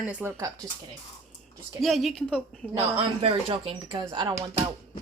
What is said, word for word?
in this little cup. Just kidding. Just kidding. Yeah, you can put water. No, I'm very joking because I don't want that